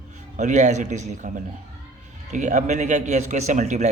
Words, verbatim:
और ये as it is लिखा मैंने, ठीक है। अब मैंने क्या किया, इसको ऐसे मल्टीप्लाई